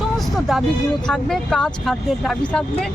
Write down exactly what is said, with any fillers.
সমস্ত দাবিগুলো থাকবে, কাজ খাদ্যের দাবি থাকবে,